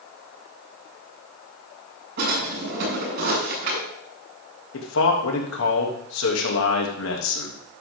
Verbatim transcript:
It fought what it called socialized medicine.